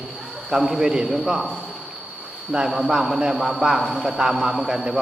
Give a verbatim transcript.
กรรมที่เป็นเหตุมันก็ได้มาบ้างไม่ได้มาบ้างมันก็ตามมาเหมือนกันแต่ว่า